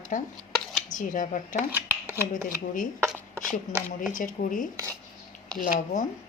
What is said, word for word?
বাটা, জিরা বাটা, হলুদের গুঁড়ি, শুকনো মরিচের গুঁড়ি, লবণ,